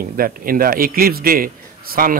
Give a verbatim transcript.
that in the eclipse day sun